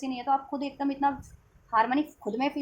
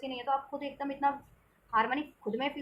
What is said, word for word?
नहीं है तो आप खुद एकदम इतना हार्मनी खुद में